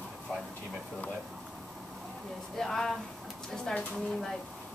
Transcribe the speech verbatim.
Find your teammate for the layup? Yes, it, uh, it started for me like